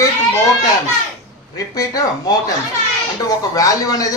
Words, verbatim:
repeat more times repeat more times అంటే ఒక value అనేది